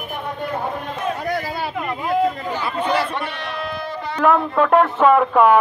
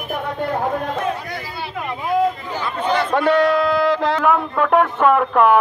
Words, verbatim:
সরকার